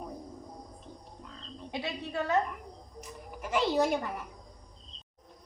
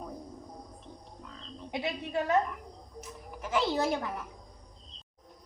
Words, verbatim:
এটা কি কালার? এটা ইয়েলো কালার।